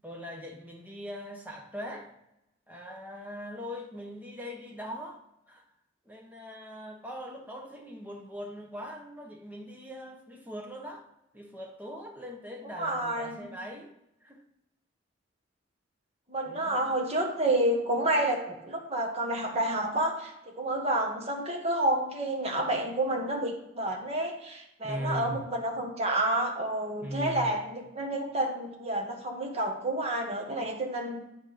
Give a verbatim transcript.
rồi là dạy mình đi uh, xả stress, à, lôi mình đi đây đi đó, nên uh, có lúc đó thấy mình buồn buồn quá nó dạy mình đi uh, đi phượt luôn đó, đi phượt tốt lên tới đảo xe máy. Mình nó ở hồi trước thì cũng may là lúc mà còn đại học đại học á thì cũng ở gần, xong cái cái hôm kia nhỏ bạn của mình nó bị bệnh ấy mà ừ. nó ở một mình ở phòng trọ, ừ, ừ. thế là nó nhắn tin giờ nó không biết cầu cứu ai nữa, cái này nhắn tin anh